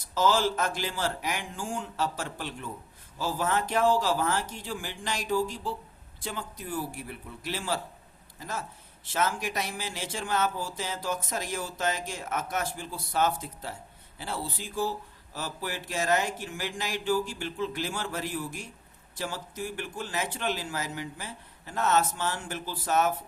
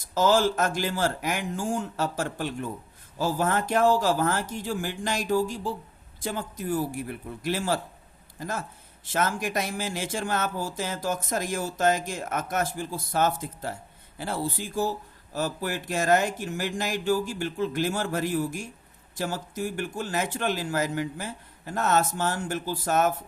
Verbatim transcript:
All a glimmer and Noon a purple glow. और वहाँ क्या होगा, वहाँ की जो मिडनाइट होगी वो चमकती हुई होगी, बिल्कुल ग्लिमर, है ना। शाम के टाइम में नेचर में आप होते हैं तो अक्सर ये होता है कि आकाश बिल्कुल साफ दिखता है, है ना। उसी को पोएट कह रहा है कि मिडनाइट जो होगी बिल्कुल ग्लिमर भरी होगी, चमकती हुई, बिल्कुल नेचुरल इन्वायरमेंट में, है ना। आसमान बिल्कुल साफ